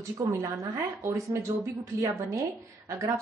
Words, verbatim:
सूजी को मिलाना है और इसमें जो भी गुठलियां बने, अगर आप